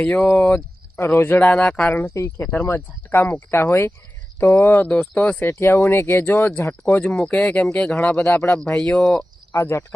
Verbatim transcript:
ભાઈઓ રોજડાના કારણથી ખેતરમાં ઝટકા મૂકતા હોય તો દોસ્તો શેઠિયાઓને કહેજો ઝટકો જ મૂકે, કેમ કે ઘણા બધા આપણા ભાઈઓ આ ઝટકા